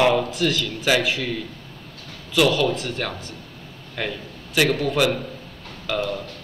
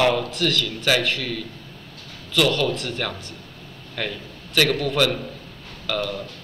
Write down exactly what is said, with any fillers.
要自行再去做后置这样子。哎，这个部分呃